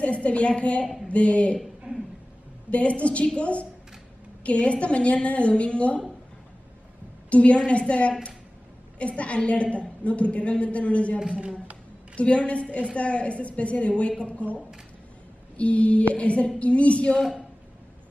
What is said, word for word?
Este viaje de, de estos chicos que esta mañana de domingo tuvieron esta, esta alerta, ¿no? Porque realmente no les iba a pasar nada. Tuvieron esta, esta especie de wake-up call y es el inicio